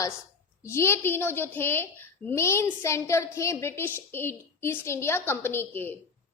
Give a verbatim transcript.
ये तीनों जो थे मेन सेंटर थे ब्रिटिश ईस्ट इंडिया कंपनी के।